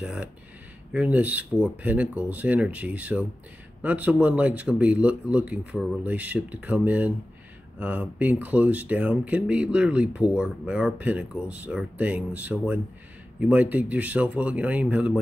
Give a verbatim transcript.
that. You're in this Four of Pentacles energy, so not someone like is going to be look, looking for a relationship to come in. Uh, being closed down can be literally poor. Our pentacles are things. So when you might think to yourself, well, you know, I don't even have the money